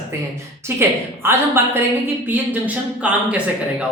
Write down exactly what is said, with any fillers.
सकते हैं। ठीक है, आज हम बात करेंगे कि पीएन जंक्शन काम कैसे करेगा।